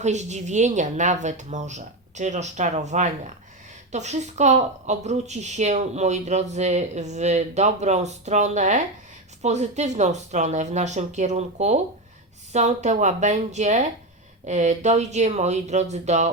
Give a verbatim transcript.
zdziwienia nawet może, czy rozczarowania. To wszystko obróci się, moi drodzy, w dobrą stronę, w pozytywną stronę w naszym kierunku. Są te łabędzie, dojdzie, moi drodzy, do